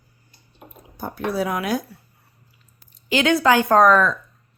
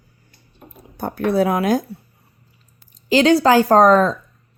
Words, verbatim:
Pop your lid on it. It is by far